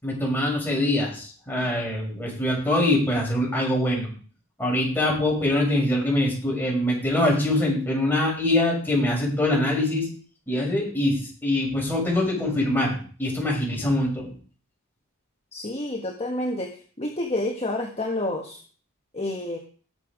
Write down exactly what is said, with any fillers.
me tomaba, no sé, días eh, estudiar todo y pues hacer un- algo bueno. Ahorita puedo pedir a una inteligencia artificial que me estu- eh, mete los archivos en, en una I A que me hace todo el análisis y, hace, y, y pues solo tengo que confirmar y esto me agiliza un montón. Sí, totalmente. Viste que de hecho ahora están los, eh,